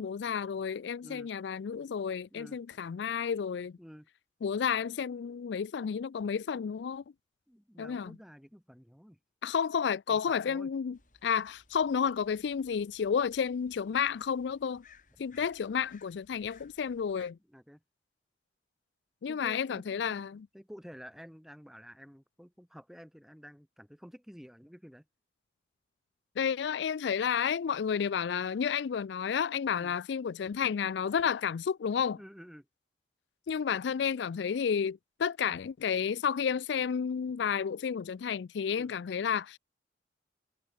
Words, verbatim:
Bố già rồi, em xem Ừ. Nhà bà nữ rồi, em Ừ. xem Cả Mai rồi. Ừ. Bố già em xem mấy phần, hình như nó có mấy phần đúng không? Em nhỉ? Đâu, bố già chỉ có phần thôi. À, không không phải có, Một không phải tập phim. thôi. À không, nó còn có cái phim gì chiếu ở trên chiếu mạng không nữa cơ. Phim Tết chiếu mạng của Trấn Thành em cũng xem rồi. À thế. Thế Nhưng mà thế em cảm thấy là thế cụ thể là em đang bảo là em không không hợp với em, thì là em đang cảm thấy không thích cái gì ở những cái phim đấy? đây á, em thấy là ấy, mọi người đều bảo là như anh vừa nói á, anh bảo Ừ. là phim của Trấn Thành là nó rất là cảm xúc đúng không? Ừ. Ừ. Ừ. Nhưng bản thân em cảm thấy thì tất cả những cái sau khi em xem vài bộ phim của Trấn Thành thì em Ừ. cảm thấy là